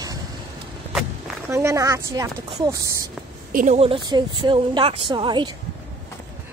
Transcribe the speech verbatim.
I'm going to actually have to cross in order to film that side.